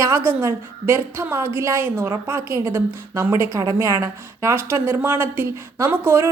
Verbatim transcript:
ത്യാഗങ്ങൾ വ്യർത്ഥമാകില്ല എന്ന് ഉറപ്പാക്കേണ്ടതും നമ്മുടെ കടമയാണ്. രാഷ്ട്ര നിർമ്മാണത്തിൽ നമുക്ക് ഓരോ